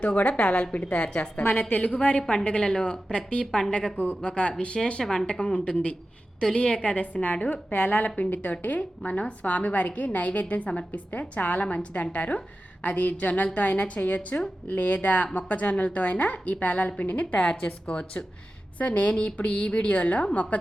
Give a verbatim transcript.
తో కూడా పేలాల పిండి తయారు చేస్తారు. మన తెలుగువారి పండుగలలో ప్రతి పండగకు ఒక విశేష వంటకం ఉంటుంది. తొలి ఏకాదశి నాడు పేలాల పిండితోటి మనం స్వామివారికి నైవేద్యం సమర్పిస్తే చాలా మంచిదంటారు. అది జొన్నలతో అయినా చేయొచ్చు, లేదా మొక్కజొన్నలతో అయినా ఈ పేలాల పిండిని తయారు చేసుకోవచ్చు. సో నేను ఇప్పుడు ఈ వీడియోలో మొక్క